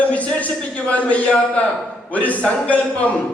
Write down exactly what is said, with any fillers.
വിശേഷിപ്പിക്കുവാൻ വയ്യാത്ത ഒരു സങ്കല്പം